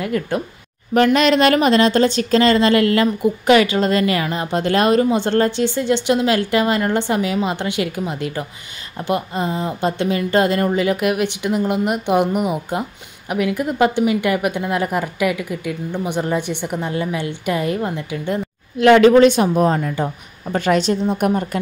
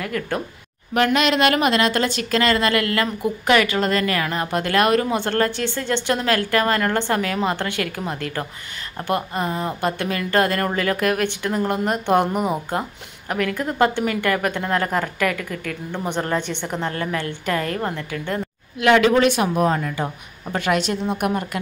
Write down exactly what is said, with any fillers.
കിട്ടും. ബണ്ണായിരുന്നാലും അതിനകത്തുള്ള ചിക്കൻ ആയിരുന്നാലും എല്ലാം കുക്കായിട്ടുള്ളത് തന്നെയാണ്. അപ്പോൾ അതിൽ ആ ഒരു മൊസറല്ല ചീസ് ജസ്റ്റ് ഒന്ന് മെൽറ്റ് ആവാനുള്ള സമയം മാത്രം ശരിക്കും മതി കേട്ടോ. അപ്പോൾ പത്ത് മിനിറ്റ് അതിനുള്ളിലൊക്കെ വെച്ചിട്ട് നിങ്ങളൊന്ന് തുറന്ന് നോക്കുക. അപ്പോൾ എനിക്കിത് പത്ത് മിനിറ്റ് ആയപ്പോൾ തന്നെ നല്ല കറക്റ്റായിട്ട് കിട്ടിയിട്ടുണ്ട്. മൊസറല്ല ചീസൊക്കെ നല്ല മെൽറ്റായി വന്നിട്ടുണ്ട്. നല്ല അടിപൊളി സംഭവമാണ് കേട്ടോ. അപ്പോൾ ട്രൈ ചെയ്ത് നോക്കാൻ മറക്കാൻ